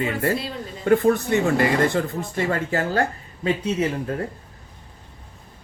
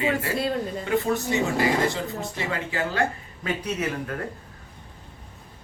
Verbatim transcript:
ഒരു full sleeve ഉണ്ട്, ഏകദേശം ഒരു ഫുൾ സ്ലീവ് അടിക്കാനുള്ള മെറ്റീരിയൽ ഉണ്ട്.